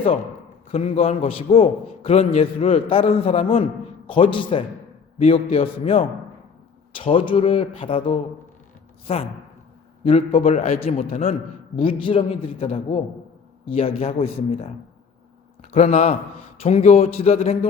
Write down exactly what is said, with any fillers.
근거한 것이고, 그런 예수를 따르는 사람은 거짓에 미혹되었으며 저주를 받아도 싼 율법을 알지 못하는 무지렁이들이다라고 이야기하고 있습니다. 그러나 종교 지도자들 행동